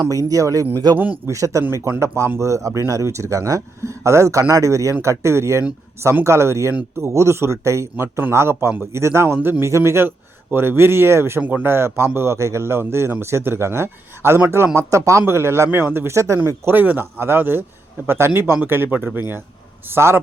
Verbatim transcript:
நம்ம இந்தியாவிலே மிகவும் விஷத்தன்மை கொண்ட பாம்பு அப்படின்னு அறிவிச்சிருக்காங்க. அதாவது கண்ணாடி விரியன், கட்டு விரியன், சமுக்கால விரியன், ஊது சுருட்டை மற்றும் நாகப்பாம்பு இதுதான் வந்து மிக மிக ஒரு வீரிய விஷம் கொண்ட பாம்பு வகைகளில் வந்து நம்ம சேர்த்துருக்காங்க. அது மட்டும் இல்லை, மற்ற பாம்புகள் எல்லாமே வந்து விஷத்தன்மை குறைவு தான். அதாவது இப்போ தண்ணி பாம்பு கேள்விப்பட்டிருப்பீங்க, சார